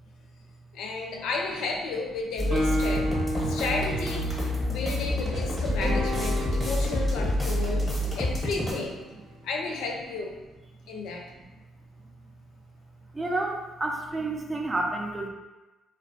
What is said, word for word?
and I will help you with every step. Strategy, building risk management, emotional control, everything. I will help you in that. You know, a strange thing happened today.